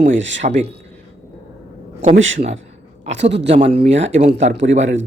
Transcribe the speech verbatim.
সময়ের সাবেক কমিশনার আসাদুজ্জামান মিয়া এবং তার পরিবারের